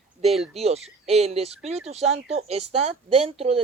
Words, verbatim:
del Dios. El Espíritu Santo está dentro de